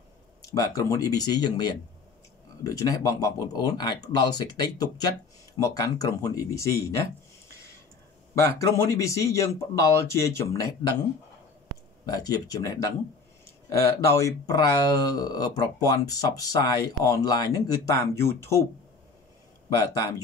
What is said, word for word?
bà cầm môn e bê xê dừng miền đối cho nên bong bong bồn bồn ai đo sạch tích tục chất một cán cầm môn e bê xê nhé bà cầm môn e bê xê dừng đo chia chấm này đắng và chia chấm này đắng đòi pra propon subside online những cứ tam YouTube và tam